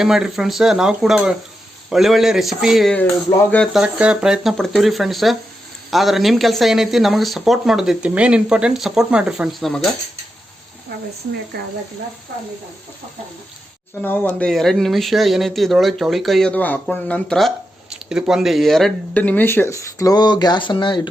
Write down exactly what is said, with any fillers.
ಮಾಡಿರಿ ಫ್ರೆಂಡ್ಸ್. ನಾವು ಕೂಡ ಒಳ್ಳೆ ಒಳ್ಳೆ ರೆಸಿಪಿ ಬ್ಲಾಗ್ ತರಕ್ಕೆ ಪ್ರಯತ್ನ ಪಡ್ತೀವಿ ರೀ ಫ್ರೆಂಡ್ಸ್. ಆದ್ರೆ ನಿಮ್ಮ ಕೆಲಸ ಏನೈತಿ, ನಮಗೆ ಸಪೋರ್ಟ್ ಮಾಡೋದೈತಿ. ಮೇನ್ ಇಂಪಾರ್ಟೆಂಟ್ ಸಪೋರ್ಟ್ ಮಾಡಿರಿ ಫ್ರೆಂಡ್ಸ್ ನಮಗೆ. ಸೊ ನಾವು ಒಂದು ಎರಡು ನಿಮಿಷ ಏನೈತಿ ಇದ್ರೊಳಗೆ ಚೌಳಿಕಾಯಿ ಅದು ಹಾಕೊಂಡ ನಂತರ ಇದಕ್ಕೆ ಒಂದು ಎರಡು ನಿಮಿಷ ಸ್ಲೋ ಗ್ಯಾಸನ್ನು ಇಟ್ಟು